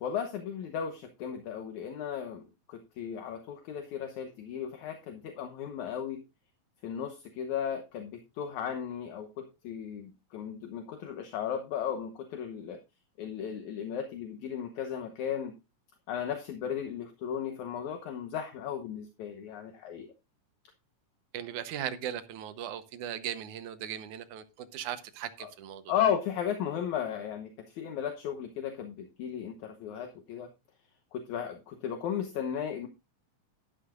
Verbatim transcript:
والله سبِّب لي دوشة جامد أوي، لإن أنا كنت على طول كده في رسايل تيجي لي، وفي حاجات كانت بتبقى مهمة أوي في النُص كده كانت بتتوه عني، أو كنت ك من د من كتر الإشعارات بقى ومن كتر ال ال ال الإيميلات اللي بتيجي لي من كذا مكان على نفس البريد الإلكتروني، فالموضوع كان زحمة أوي بالنسبة لي يعني الحقيقة. كان بيبقى في هرجلة في الموضوع أو في ده جاي من هنا وده جاي من هنا، فما كنتش عارف تتحكم في الموضوع. آه، وفي حاجات مهمة يعني كانت في إيميلات شغل كده كانت بتيجي لي انترفيوهات وكده، كنت ب كنت باكون مستناه